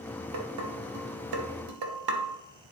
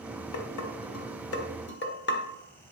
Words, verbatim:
(no speech)